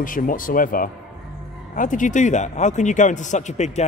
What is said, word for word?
function whatsoever. How did you do that? How can you go into such a big gap?